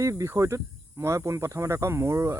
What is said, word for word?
এই বিষয়টোত মই পোনপ্ৰথমতে ক'ম মোৰ